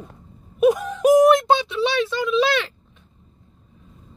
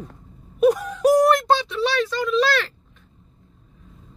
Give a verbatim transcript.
He popped the lights on the leg.